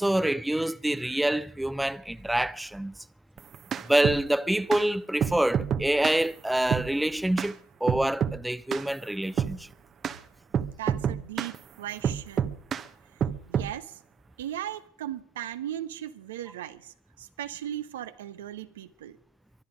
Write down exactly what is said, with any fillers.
reduce the real human interactions. Well, the people preferred A I uh, relationship over the human relationship. That's a deep question. Yes, A I companionship will rise, especially for elderly people.